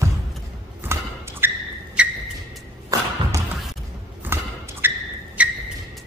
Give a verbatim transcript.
(no speech)